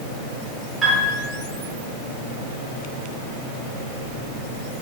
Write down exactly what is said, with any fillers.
(no speech)